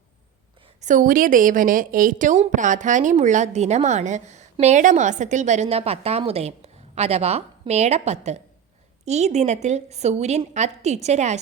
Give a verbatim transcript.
സൂര്യദേവന് ഏറ്റവും പ്രാധാന്യമുള്ള ദിനമാണ് മേടമാസത്തിൽ വരുന്ന പത്താമുദയം അഥവാ മേടപ്പത്ത്. ഈ ദിനത്തിൽ സൂര്യൻ അത്യുച്ചരാശി